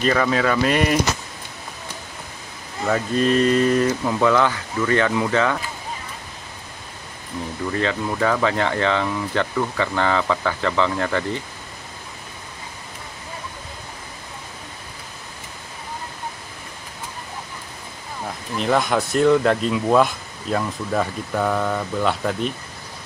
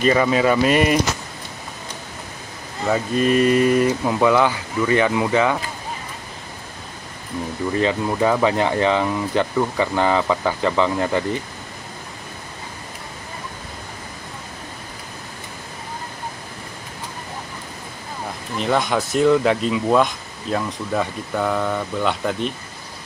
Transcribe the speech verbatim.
Lagi rame-rame lagi membelah durian muda. Ini durian muda banyak yang jatuh karena patah cabangnya tadi. Nah, inilah hasil daging buah yang sudah kita belah tadi.